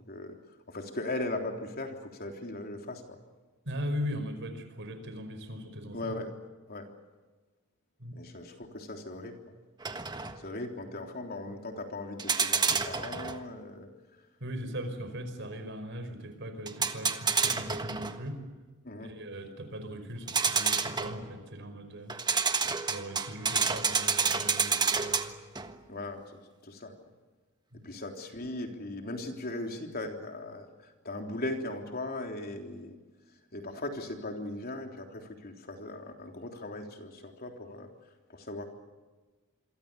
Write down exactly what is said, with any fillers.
Euh, en fait, ce qu'elle, elle n'a pas pu faire, il faut que sa fille le, le fasse, quoi. Ah oui, oui, en mode, ouais, tu projettes tes ambitions sur tes Ouais, enfants. ouais, ouais. Et je, je trouve que ça, c'est horrible, quoi. C'est horrible quand t'es enfant, bah, en même temps, t'as pas envie de te faire tes parents. euh, Oui, c'est ça, parce qu'en fait, ça arrive à un âge où t'es pas, que t'es pas conscient non plus, mhm. et euh, t'as pas de recul sur ce que tu fais, en fait, t'es là en mode, euh, ouais, si je fais ça, euh, Voilà, tout, tout ça, quoi. Et puis ça te suit, et puis même si tu réussis, t'as, t'as, t'as un boulet qui est en toi, et, et parfois tu sais pas d'où il vient, et puis après il faut que tu fasses un, un gros travail sur, sur toi pour, euh, pour savoir